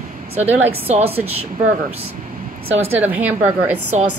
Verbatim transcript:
So they're like sausage burgers. So instead of hamburger, it's sausage.